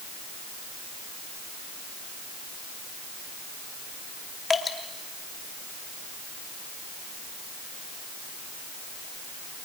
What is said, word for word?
(no speech)